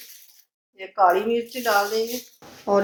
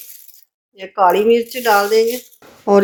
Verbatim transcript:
ये काली मिर्च डाल देंगे और